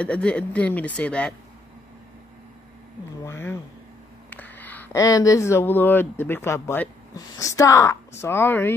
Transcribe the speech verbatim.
I didn't mean to say that. Wow. And this is Overlord, the big fat butt. Stop! Sorry.